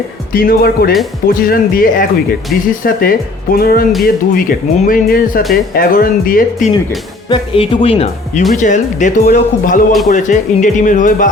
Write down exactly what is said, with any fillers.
তিন ওভার করে পঁচিশ রান দিয়ে এক উইকেট। ডিসির সাথে পনেরো রান দিয়ে দু উইকেট। মুম্বাই ইন্ডিয়ান্সের সাথে এগারো রান দিয়ে তিন উইকেট। ইনফ্যাক্ট এইটুকুই না, ইউভি চাহাল ডেথ ওভারেও খুব ভালো বল করেছে ইন্ডিয়া টিমের হয়ে বা